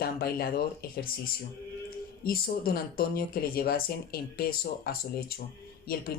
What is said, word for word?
tan bailador ejercicio. Hizo don Antonio que le llevasen en peso a su lecho, y el primer